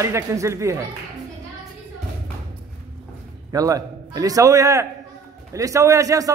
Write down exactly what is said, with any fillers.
اريدك تنزل فيها. يلا اللي يسويها اللي يسويها زين.